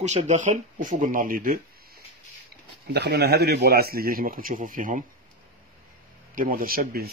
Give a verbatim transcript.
كوشه داخل وفوق النار لي دو. دخلونا هادو لي بول عسليه كما كنتشوفوا فيهم، دي موديل شابين.